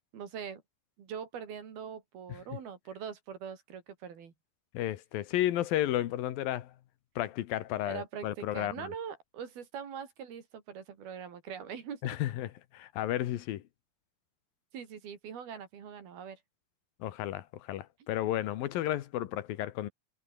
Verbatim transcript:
No sé, yo perdiendo por uno, por dos, por dos, creo que perdí. Este, sí, no sé, lo importante era practicar para, Era para el practicar. No, no, programa. usted está más que listo para ese programa, créame. A ver si sí. Sí, sí, sí, fijo gana, fijo gana, a ver. Ojalá, ojalá. Pero bueno, muchas gracias por practicar conmigo.